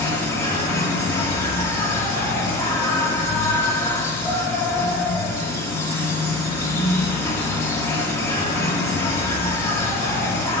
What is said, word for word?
(no speech)